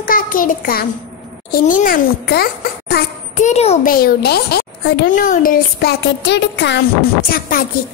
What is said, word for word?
എടുക്കാം. ഇനി നമുക്ക് പത്ത് രൂപയുടെ ഒരു നൂഡിൽസ് പാക്കറ്റ് എടുക്കാം. ചപ്പാത്തി